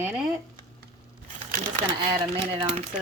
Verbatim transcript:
minute. I'm just going to add a minute onto